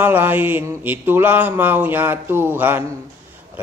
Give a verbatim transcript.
lain, itulah maunya Tuhan.